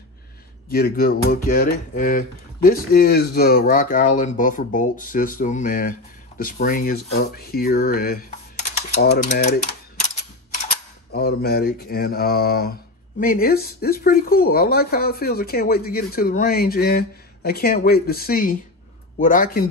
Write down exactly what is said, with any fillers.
get a good look at it. Uh, this is the Rock Island buffer bolt system, and the spring is up here. And it's automatic, automatic, and uh, I mean it's it's pretty cool. I like how it feels. I can't wait to get it to the range, and I can't wait to see what I can do.